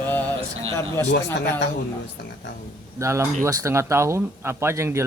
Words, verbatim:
Uh, sekitar dua setengah tahun. Dua setengah tahun. Dalam dua setengah tahun apa aja yang dia